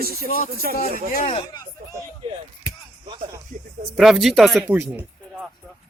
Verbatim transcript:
Sprawdzi to se później.